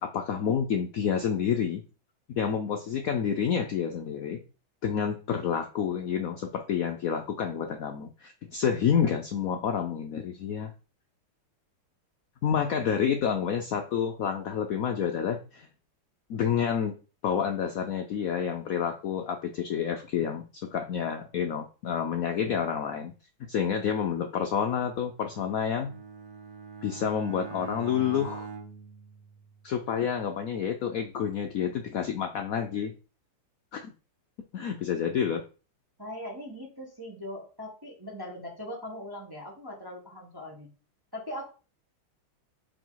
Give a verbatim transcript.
apakah mungkin dia sendiri yang memposisikan dirinya dia sendiri dengan berlaku, you know, seperti yang dia lakukan kepada kamu, sehingga semua orang menghindari dia. Maka dari itu, anggapannya satu langkah lebih maju adalah dengan bawaan dasarnya dia yang perilaku A B C D E F G yang sukanya, you know, uh, menyakiti orang lain, sehingga dia membentuk persona tuh, persona yang bisa membuat orang luluh, supaya anggapannya yaitu egonya dia itu dikasih makan lagi. Bisa jadi loh. Kayaknya gitu sih, Jo. Tapi bentar-bentar, coba kamu ulang deh. Aku nggak terlalu paham soalnya. Tapi aku